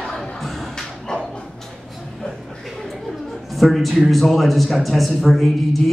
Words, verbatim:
thirty-two years old, I just got tested for A D D.